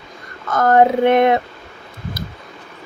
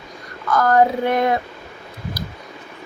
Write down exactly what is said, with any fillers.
और